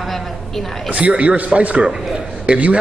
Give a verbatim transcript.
I haven't, you know. So you're, you're a Spice Girl. If you